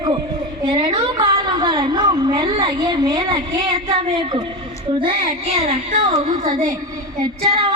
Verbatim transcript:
ಎರಡೂ ಕಾಲುಗಳನ್ನು ಮೆಲ್ಲಗೆ ಮೇಲಕ್ಕೆ ಎತ್ತಬೇಕು. ಹೃದಯಕ್ಕೆ ರಕ್ತ ಹೋಗುತ್ತದೆ. ಎಚ್ಚರ